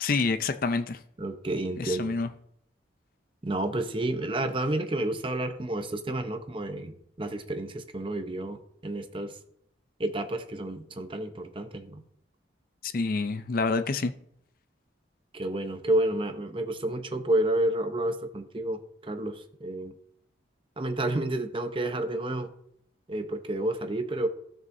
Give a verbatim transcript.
Sí, exactamente. Ok, Eso entiendo. mismo. No, pues sí, la verdad, mira que me gusta hablar como de estos temas, ¿no? Como de las experiencias que uno vivió en estas etapas que son, son tan importantes, ¿no? Sí, la verdad que sí. Qué bueno, qué bueno, me, me- me gustó mucho poder haber hablado esto contigo, Carlos. Eh, lamentablemente te tengo que dejar de nuevo, eh, porque debo salir, pero